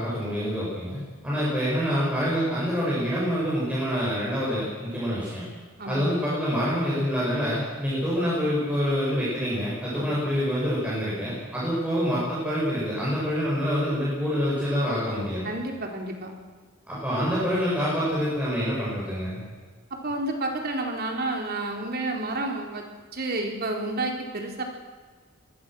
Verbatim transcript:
கொஞ்சம் மெதுவா வைப்பீங்க. ஆனா இப்ப என்னன்னா, பறவைகளுக்கு அதனோட இடம் வந்து முக்கியமான இரண்டாவது முக்கியமான விஷயம். அது ஆமா. வந்து பக்கத்துல மரம் எதுவும் இல்லாதனால, நீங்க தூக்கனாக்குருவிக்கு வந்து வைக்கிறீங்க. அது தூக்கனாக்குருவிக்கு வந்து ஒரு கண் இருக்கு. அது போக மத்த பறவைகள் இருக்கு. அந்த பறவைகள் நம்மளால வந்து இந்த கூடுல வச்சு தான் வளர்க்க முடியும். கண்டிப்பா, கண்டிப்பா. அப்ப அந்த பறவைகள காப்பாத்துறதுக்கு நம்ம என்ன பண்றதுங்க? அப்ப வந்து பக்கத்துல நம்ம நானா நான் உண்மையிலே மரம் வச்சு இப்ப உண்டாக்கி பெருசா